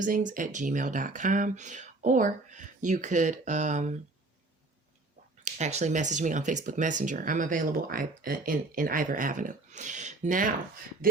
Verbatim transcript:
at gmail dot com, or you could um, actually message me on Facebook Messenger. I'm available in, in either avenue. Now, this